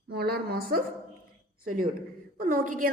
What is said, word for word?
Molar mass of solute. അപ്പോൾ നോക്കിക്കേ,